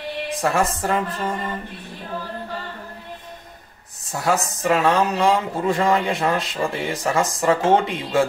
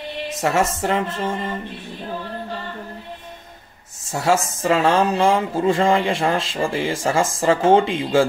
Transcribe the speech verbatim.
सहस्रनाम्नां पुरुषाय शाश्वते सहस्रकोटियुग